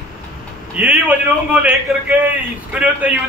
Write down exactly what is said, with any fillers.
यही वजरों को लेकर के इसको